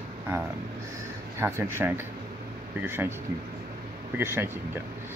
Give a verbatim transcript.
um, half inch shank, biggest shank you can, biggest shank you can get.